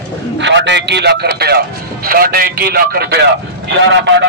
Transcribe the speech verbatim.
साढ़े इक्की लाख रुपया साढ़े इक्की लाख रुपया यार